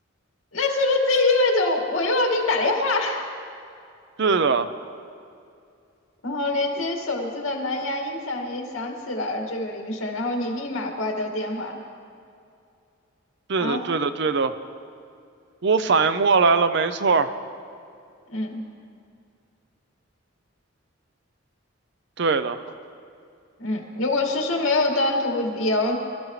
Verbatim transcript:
那是不是这意味着我又要给你打电话？是的。然后连接手机的蓝牙音响也响起了这个铃声，然后你立马挂掉电话。对的，对的，对的，我反应过来了，没错。嗯。对的。嗯，如果诗诗没有单独聊